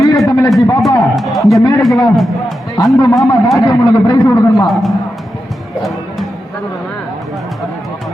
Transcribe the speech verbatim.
வீர தமிழச்சி பாப்பா இங்க மேடைக்கு வா. அன்பு மாமா கார்த்தி உங்களுக்கு பிரைஸ் கொடுக்கணுமா?